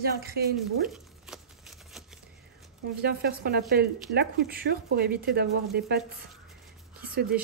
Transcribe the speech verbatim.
On vient créer une boule. On vient faire ce qu'on appelle la couture pour éviter d'avoir des pattes qui se déchirent.